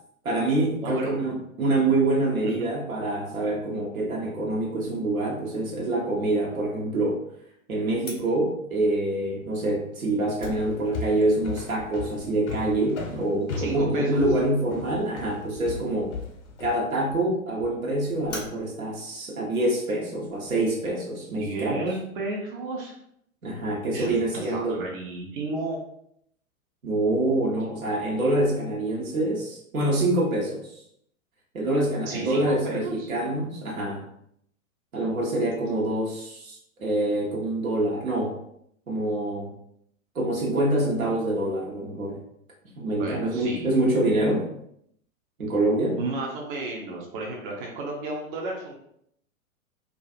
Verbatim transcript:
Para mí, creo que Hombre, un- una muy buena medida para saber como qué tan económico es un lugar, pues es, es la comida. Por ejemplo, en México, eh, no sé, si vas caminando por la calle, ves unos tacos así de calle o en cinco un, en un lugar pesos. informal, ajá, pues es como cada taco a buen precio, a lo mejor estás a diez pesos o a seis pesos mexicanos. ¿Diez pesos? Ajá, que eso viene Está siendo. rarísimo. No, no, o sea, en dólares canadienses, bueno, cinco pesos. En dólares, cana- en ¿Sí, cinco dólares pesos? mexicanos, ajá, a lo mejor sería como dos, eh, como un dólar, no, como, como cincuenta centavos de dólar, a lo mejor, americano. Bueno, Es mucho, sí. es mucho dinero en Colombia. Más o menos. Por ejemplo, acá en Colombia un dólar son